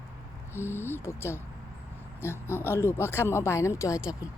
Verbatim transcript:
ฮีพวกเจ้าเอาเอารูปเอาคำเอาใบน้ำจอยจับพุ่น